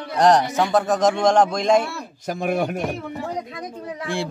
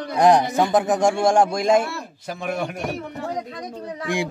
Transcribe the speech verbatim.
सम्पर्क गर्नु होला बोइलाई सम्पर्क गर्नु